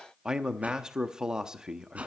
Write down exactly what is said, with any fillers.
I am a master of philosophy.